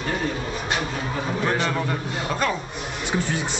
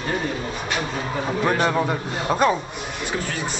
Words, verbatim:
vingt-neuf ans. Après, c'est comme tu dis,